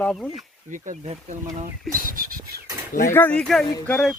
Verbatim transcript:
आपण विकत भेटतील म्हणा. विकत विकत करे